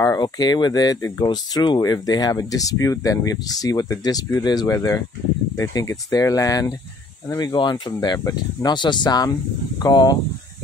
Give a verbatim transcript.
are okay with it, it goes through. If they have a dispute, then we have to see what the dispute is, whether they think it's their land, and then we go on from there. But Nossa Sam, call